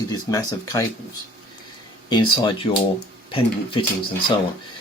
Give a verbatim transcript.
these massive cables inside your pendant fittings and so on.